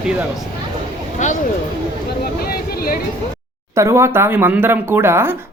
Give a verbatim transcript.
తరువాత మేమందరం కూడా